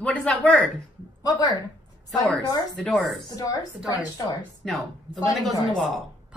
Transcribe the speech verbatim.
What is that word? What word? Doors. doors. The doors. The doors? The doors? French doors. No. The Sliding one that goes doors. on the wall.